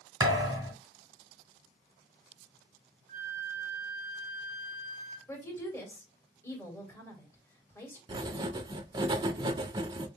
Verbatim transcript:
For if you do this, evil will come of it. Place